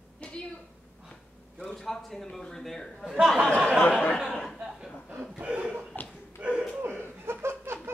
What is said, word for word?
Did you... Go talk to him over there.